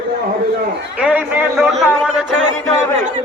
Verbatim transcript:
এই মেন রোডটা আমাদের ছেড়ে দিতে হবে।